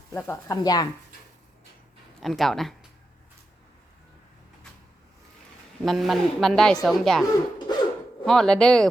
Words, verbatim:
แล้วก็คำยางอันเก่านะมันมันมันได้สองอย่างฮอดละเด้อ